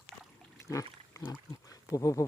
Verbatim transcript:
ผู้ผู้ผู้